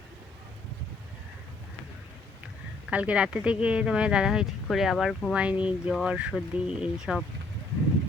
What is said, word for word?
কালকে রাতে থেকে তোমার দাদাভাই ঠিক করে আবার ঘুমায়নি, জ্বর সর্দি এইসব